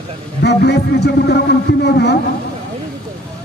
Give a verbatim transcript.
डब्ल्यूएसपीचे मित्र अंतिम ओव्हर